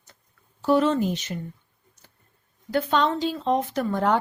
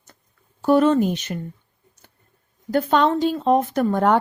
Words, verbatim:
Coronation. The founding of the Maratha